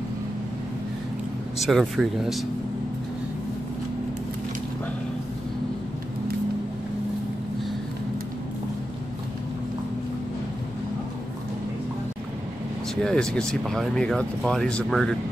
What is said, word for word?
Set them free, guys. So yeah, as you can see behind me, I got the bodies of murdered